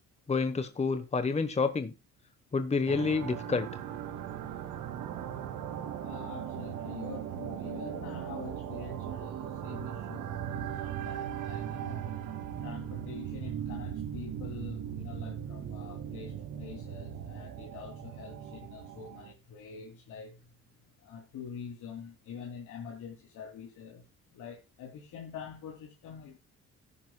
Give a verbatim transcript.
Going to school or even shopping would be really difficult. Yeah, absolutely. You're true. Even I have experienced the same issue sometimes. Like transportation, it connects people, you know, like from uh, place to places, and it also helps in uh, so many trades like uh, tourism, even in emergency services. Like efficient transport system, it